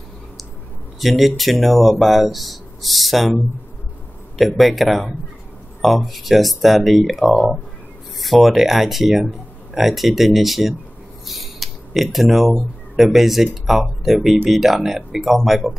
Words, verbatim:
You need to know about some the background of your study or for the I T I T technician. Need to know the basic of the V B dot net because my